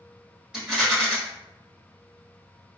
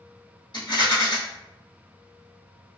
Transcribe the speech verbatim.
(no speech)